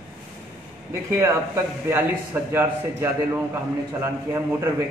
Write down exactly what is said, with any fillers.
देखिए अब तक बयालीस हजार से ज्यादा लोगों का हमने चालान किया है मोटर व्हीकल